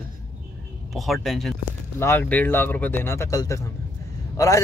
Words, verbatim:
बहुत टेंशन, लाख डेढ़ लाख रुपए देना था कल तक हमें, और आज